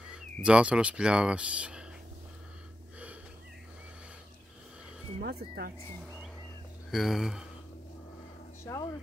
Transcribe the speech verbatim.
Dzeltenos pļavas. Un maza taciņa. Jā. Šaura